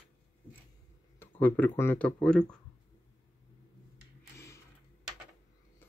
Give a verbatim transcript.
Такой вот прикольный топорик.